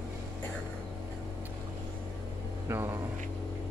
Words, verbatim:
No.